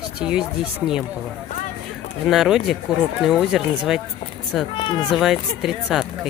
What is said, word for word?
Ее здесь не было. В народе курортное озеро называется, называется тридцаткой.